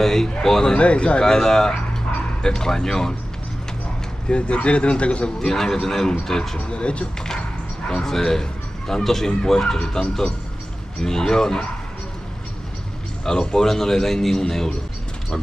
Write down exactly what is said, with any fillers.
Pone que cada español tiene, tiene que tener un techo seguro. Tiene que tener un techo. ¿Derecho? Entonces, tantos impuestos y tantos millones, a los pobres no les dais ni un euro.